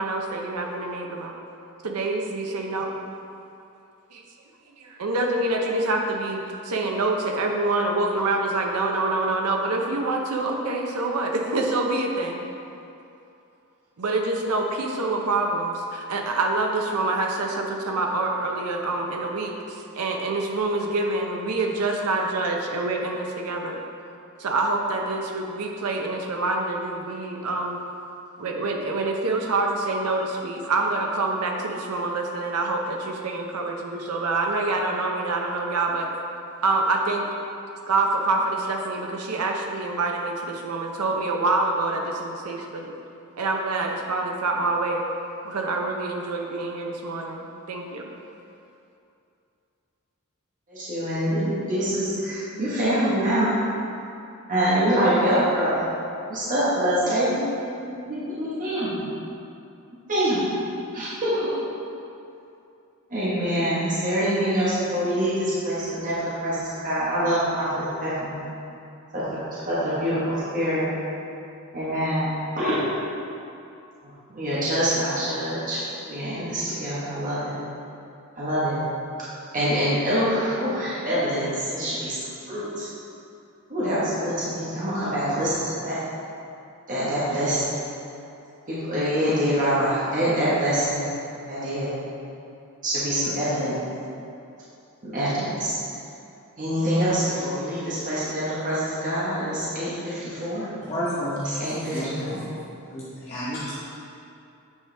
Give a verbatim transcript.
else that you have in the neighborhood. Today, you say no. It doesn't mean that you just have to be saying no to everyone and walking around just like no, no, no, no, no. But if you want to, okay, so what? So be it then. But it just no peace over problems. And I love this room. I had said something to my art earlier um, in the week. And, and this room is given, we are just not judged, and we're in this together. So I hope that this replay and this reminder will be, um, when, when, when it feels hard to say no this week, I'm going to come back to this room and listen, and I hope that you stay encouraged and do so well. I know y'all don't know me, I don't know y'all, but um, I thank God for Prophetess Stephanie, because she actually invited me to this room and told me a while ago that this is a safe space. And I'm glad I just finally found my way, because I really enjoyed being here this morning. Thank you. You and this is your family now. And you're like, yo, girl, you stuck with us, baby. Family. Family. Amen. Is there anything else before we leave this place and death the presence of God? I love Prophetess Stephanie. Such a, such a beautiful spirit. Amen. We are just not judged. We are in this together. I love it. I love it. And and oh, evidence, it should be some fruit. Ooh, that was good to me. I'm gonna come back and listen to that. That that blessed me. People, it did right. That that blessed me. That did. Should be some evidence. Some evidence. Anything else before we leave this place in the presence of God? It's eight fifty-four. One forty-six. eight fifty-four.